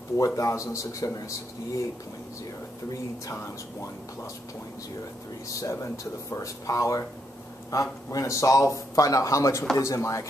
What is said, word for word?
four thousand six hundred sixty-eight point zero three times one plus zero point zero three seven to the first power. Uh, we're going to solve, find out how much is in my account.